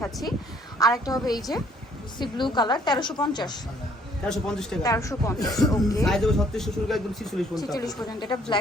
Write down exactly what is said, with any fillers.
দেখাচ্ছি। আরেকটা হবে এই যে সি ব্লু কালার তেরোশো পঞ্চাশ তেরোশো পঞ্চাশ টাকা তেরোশো পঞ্চাশ ওকে সাইজ হবে ছত্রিশ শুরু করে একদম ছিচল্লিশ পর্যন্ত। এটা ব্ল্যাক